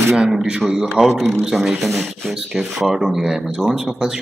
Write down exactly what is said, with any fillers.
I am going to show you how to use American Express gift card on your Amazon. So first